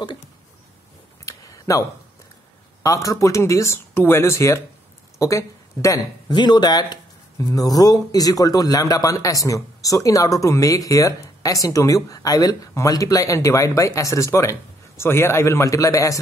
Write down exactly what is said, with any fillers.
Okay. Now, after putting these two values here, okay, then we know that rho is equal to lambda upon s mu. So in order to make here s into mu, I will multiply and divide by s raised to power n. So here I will multiply by s